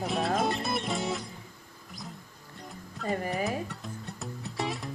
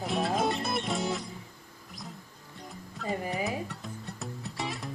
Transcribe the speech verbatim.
Bakalım. Evet.